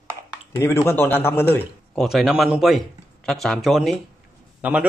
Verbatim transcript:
ทีนี้ไปดูขั้นตอนการทำกันเลยก็ใส่น้ำมันลงไปสักสามช้อนนี้น้ำมัน